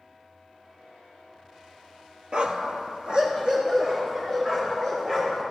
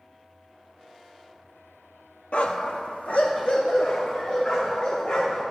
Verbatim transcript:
(no speech)